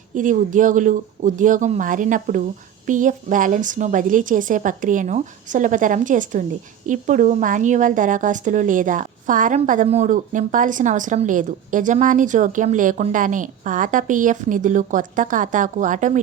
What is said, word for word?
ఇది ఉద్యోగులు ఉద్యోగం మారినప్పుడు పీఎఫ్ బ్యాలెన్స్ను బదిలీ చేసే ప్రక్రియను సులభతరం చేస్తుంది. ఇప్పుడు మాన్యువల్ దరఖాస్తులు లేదా ఫారం పదమూడు నింపాల్సిన అవసరం లేదు. యజమాని జోక్యం లేకుండానే పాత పీఎఫ్ నిధులు కొత్త ఖాతాకు ఆటోమేటిక్